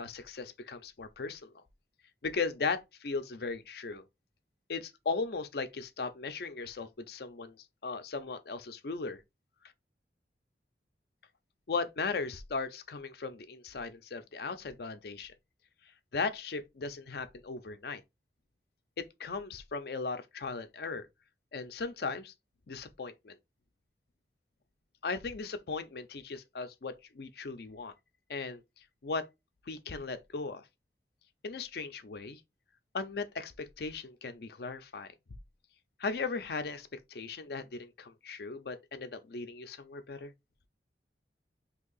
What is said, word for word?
success becomes more personal. Because that feels very true. It's almost like you stop measuring yourself with someone's uh, someone else's ruler. What matters starts coming from the inside instead of the outside validation. That shift doesn't happen overnight. It comes from a lot of trial and error, and sometimes disappointment. I think disappointment teaches us what we truly want and what we can let go of. In a strange way, unmet expectation can be clarifying. Have you ever had an expectation that didn't come true but ended up leading you somewhere better?